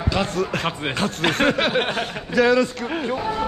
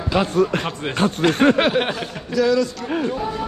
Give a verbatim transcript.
カツカツです。カツです。じゃあよろしく。